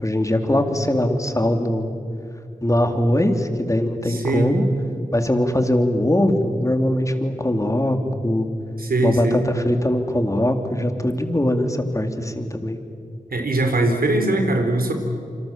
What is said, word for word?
Hoje em dia coloco, sei lá, um sal no, no arroz, que daí não tem Sim, como. Mas se eu vou fazer um ovo, normalmente eu não coloco. Uma sei, batata sei. frita eu não coloco. Já tô de boa nessa parte assim também. É, e já faz diferença, né, cara? Viu só?